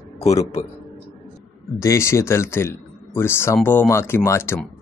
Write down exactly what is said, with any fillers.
കുറിപ്പ് ദേശീയ തലത്തിൽ ഒരു സംഭവമാക്കി മാറ്റും